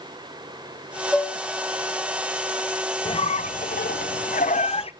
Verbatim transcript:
(no speech)